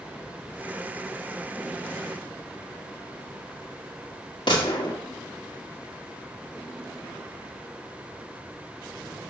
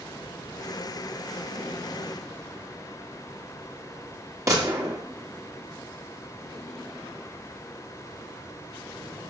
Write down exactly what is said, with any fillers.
(no speech)